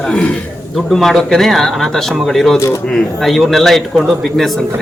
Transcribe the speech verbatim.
ದುಡ್ಡು ಮಾಡೋಕೆನೆ ಅನಾಥಾಶ್ರಮಗಳು ಇರೋದು, ಇವ್ರನ್ನೆಲ್ಲ ಇಟ್ಕೊಂಡು ಬಿಸ್ನೆಸ್ ಅಂತಾರೆ.